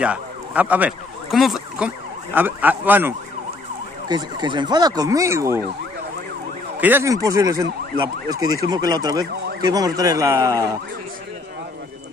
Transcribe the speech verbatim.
Ya, a, a ver, ¿cómo, cómo a ver, a, bueno, que, que se enfada conmigo, que ya es imposible, la, es que dijimos que la otra vez que íbamos a traer la,